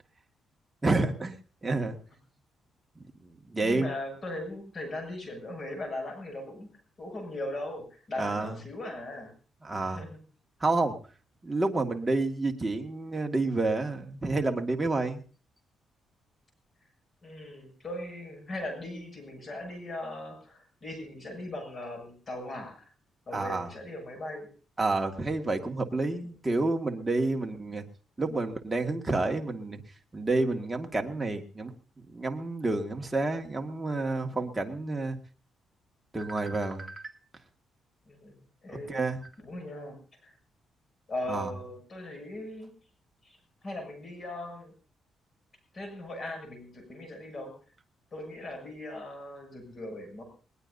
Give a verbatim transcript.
Nhưng Vậy mà tôi thấy thời gian di chuyển giữa Huế và Đà Nẵng thì nó cũng cũng không nhiều đâu, Đà Nẵng nhỏ à, xíu à. à, không không, lúc mà mình đi di chuyển đi về á, thì hay là mình đi máy bay. Ừm, tôi hay là đi thì mình sẽ đi ờ, đi thì mình sẽ đi bằng ờ, tàu hỏa, còn về thì mình À sẽ đi bằng máy bay. Ờ, thấy vậy cũng hợp lý, kiểu mình đi mình lúc mình mình đang hứng khởi, mình mình đi mình ngắm cảnh này, ngắm ngắm đường ngắm xá, ngắm ờ, phong cảnh ờ, từ ngoài vào. Ok. Ê, đúng rồi nha. Ờ, ờ tôi thấy hay là mình đi ờ, thế Hội An thì mình dự tính mình sẽ đi đâu? Tôi nghĩ là đi ờ, rừng Dừa Biển Mộc.